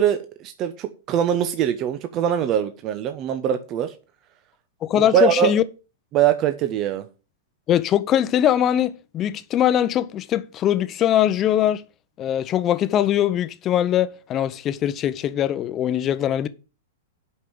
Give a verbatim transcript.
işte çok kazanılması gerekiyor. Onu çok kazanamıyorlar büyük ihtimalle. Ondan bıraktılar. O kadar çok şey Bayağı yok. bayağı kaliteli ya. Evet, çok kaliteli ama hani büyük ihtimalle hani çok işte prodüksiyon harcıyorlar. Ee, çok vakit alıyor büyük ihtimalle. Hani o skeçleri çekecekler, oynayacaklar. Hani bir